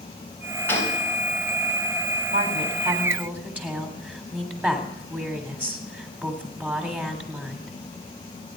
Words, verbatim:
Margaret, having told her tale, leaned back with weariness, both of body and mind.